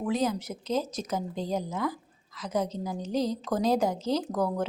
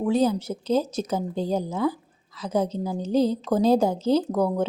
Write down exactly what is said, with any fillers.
ಹುಳಿ ಅಂಶಕ್ಕೆ ಚಿಕನ್ ಬೇಯಲ್ಲ. ಹಾಗಾಗಿ ನಾನಿಲ್ಲಿ ಕೊನೆಯದಾಗಿ ಗೋಂಗೂರ